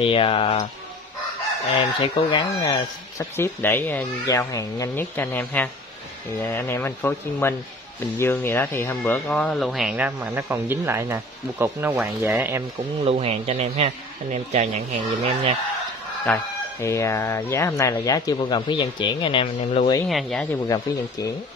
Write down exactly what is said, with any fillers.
Thì uh, em sẽ cố gắng uh, sắp xếp để uh, giao hàng nhanh nhất cho anh em ha. Thì uh, anh em thành phố Hồ Chí Minh, Bình Dương gì đó thì hôm bữa có lưu hàng đó mà nó còn dính lại nè, bưu cục nó hoàn về, em cũng lưu hàng cho anh em ha. Anh em chờ nhận hàng giùm em nha. Rồi thì uh, giá hôm nay là giá chưa bao gồm phí vận chuyển anh em, anh em lưu ý ha, giá chưa bao gồm phí vận chuyển.